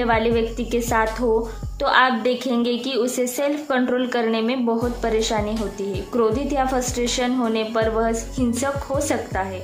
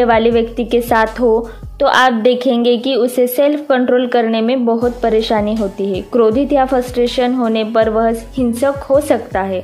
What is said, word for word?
वाले व्यक्ति के साथ हो तो आप देखेंगे कि उसे सेल्फ कंट्रोल करने में बहुत परेशानी होती है। क्रोधित या फ्रस्ट्रेशन होने पर वह हिंसक हो सकता है।